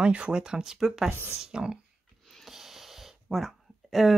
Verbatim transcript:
Il faut être un petit peu patient. Voilà. Euh,